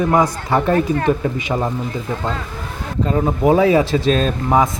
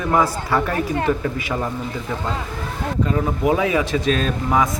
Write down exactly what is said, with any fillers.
মাছ থাকাই কিন্তু একটা বিশাল আনন্দের ব্যাপার, কারণ বলাই আছে যে মাছ